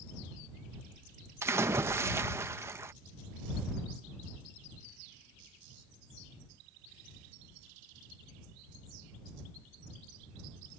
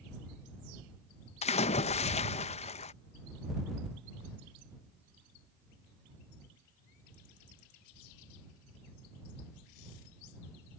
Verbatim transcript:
(no speech)